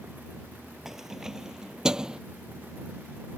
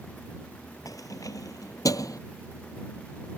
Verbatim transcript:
(no speech)